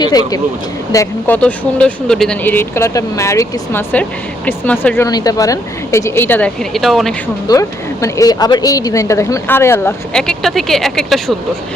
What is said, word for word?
থেকে দেখেন কত সুন্দর সুন্দর ডিজাইন। এই রেড কালারটা ম্যারি ক্রিসমাসের ক্রিসমাসের জন্য নিতে পারেন। এই যে এইটা দেখেন, এটাও অনেক সুন্দর। মানে এই আবার এই ডিজাইনটা দেখেন, মানে আরে আল্লাহ, এক একটা থেকে এক একটা সুন্দর।